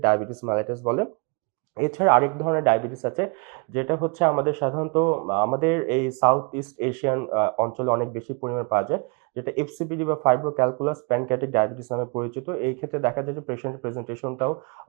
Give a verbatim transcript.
Diabetes mellitus বলে। এছাড়া আরেক ধরনের ডায়াবেটিস আছে যেটা হচ্ছে আমাদের সাধারণত আমাদের এই সাউথ ইস্ট এশিয়ান অঞ্চলে অনেক বেশি পরিমাণে পাওয়া যায়, যেটা এফসিপিডি বা ফাইব্রোক্যালকুলাস প্যানক্রিয়াটিক ডায়াবেটিস নামে পরিচিত। এই ক্ষেত্রে দেখা যায় যে পেশেন্টের প্রেজেন্টেশনটাও